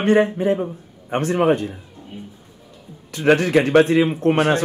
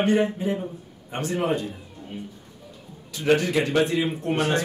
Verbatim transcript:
Mira, mira baba. Amsiri makajira. Mm. Tudatiri kati batiri mkoma na